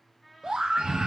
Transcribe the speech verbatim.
(no speech)